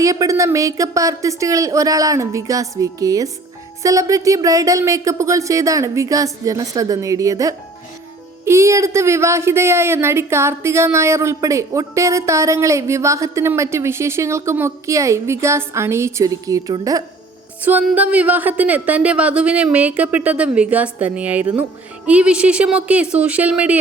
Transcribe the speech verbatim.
അറിയപ്പെടുന്ന മേക്കപ്പ് ആർട്ടിസ്റ്റുകളിൽ ഒരാളാണ് Vikas V K S. Celebrity bridal മേക്കപ്പുകൾ ചെയ്താണ് വികാസ് ജനശ്രദ്ധ നേടിയത്. ഈയടുത്ത് വിവാഹിതയായ നടി കാർത്തിക നായർ ഉൾപ്പെടെ ഒട്ടേറെ താരങ്ങളെ വിവാഹത്തിനും മറ്റ് വിശേഷങ്ങൾക്കുമൊക്കെയായി വികാസ് അണിയിച്ചൊരുക്കിയിട്ടുണ്ട്. സ്വന്തം വിവാഹത്തിന് തൻ്റെ വധുവിനെ മേക്കപ്പ് ഇട്ടതും വികാസ് തന്നെയായിരുന്നു. ഈ വിശേഷമൊക്കെ സോഷ്യൽ മീഡിയ